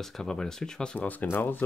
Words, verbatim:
Das Cover bei der Switch-Fassung aus genauso.